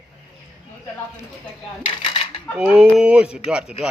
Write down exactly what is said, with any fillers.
แต่เราเป็นผู้จัดการโอ้ยสุดยอดสุดยอด